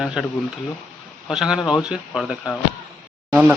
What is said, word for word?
Side ବୁଲୁଥିଲୁ। ହଉ ସାଙ୍ଗରେ ରହୁଛି, ପରେ ଦେଖା ହବ।